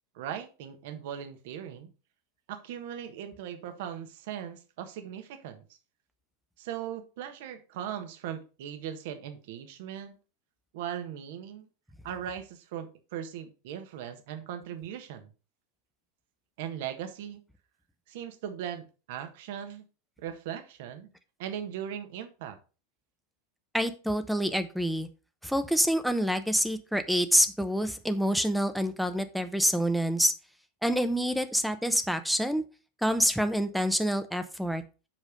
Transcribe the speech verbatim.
Writing and volunteering accumulate into a profound sense of significance. So pleasure comes from agency and engagement, while meaning arises from perceived influence and contribution. And legacy seems to blend action, reflection, and enduring impact. I totally agree. Focusing on legacy creates both emotional and cognitive resonance, and immediate satisfaction comes from intentional effort.